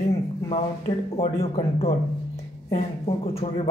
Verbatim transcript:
ring mounted audio control, input को छोड़ के